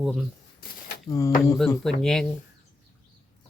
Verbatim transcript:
รวมเบิ่งเพิ่นแยง